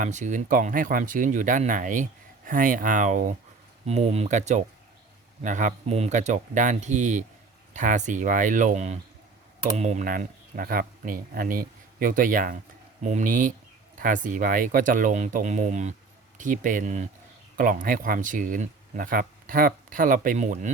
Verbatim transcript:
ความชื้นกล่องให้ความชื้นอยู่ด้านไหนให้เอามุมกระจกนะครับมุมกระจกด้านที่ทาสีไว้ลงตรงมุมนั้นนะครับนี่อันนี้ยกตัวอย่างมุมนี้ทาสีไว้ก็จะลงตรงมุมที่เป็นกล่องให้ความชื้นนะครับถ้าถ้าเราไปหมุน